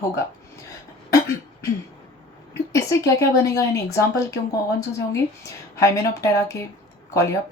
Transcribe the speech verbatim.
होगा। इससे क्या क्या बनेगा, यानी एग्जाम्पल क्यों कौन से होंगे, हाइमेनोप्टेरा के, कोलियोप्टेरा